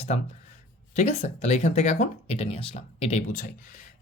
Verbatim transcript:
আসতাম, ঠিক আছে? তাহলে এখান থেকে এখন এটা নিয়ে আসলাম, এটাই বুঝাই।